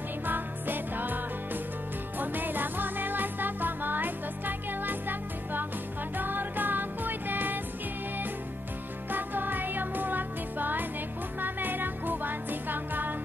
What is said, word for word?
maksetaan. On meillä monenlaista kamaa, ehtos kaikenlaista hyvää, Pandorkaan kuitenkin. Kato ei oo mulla pipaa ennen kuin mä meidän kuvan sikan kanssa.